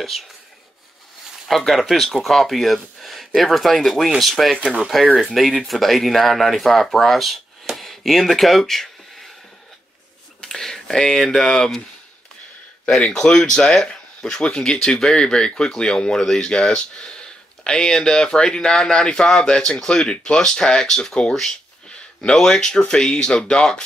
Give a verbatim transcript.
this. I've got a physical copy of everything that we inspect and repair if needed for the eighty-nine ninety-five price in the coach. And um, that includes that, which we can get to very, very quickly on one of these guys. And uh, for eighty-nine ninety-five, that's included, plus tax, of course. No extra fees, no dock